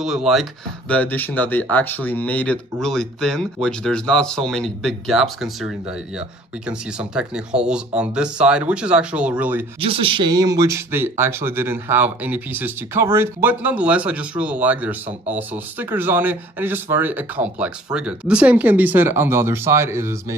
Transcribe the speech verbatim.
really like the addition that they actually made it really thin, which there's not so many big gaps considering that, yeah, we can see some technic holes on this side, which is actually really just a shame, which they actually didn't have any pieces to cover it. But nonetheless, I just really like there's some also stickers on it, and it's just very a complex frigate. The same can be said on the other side. It is made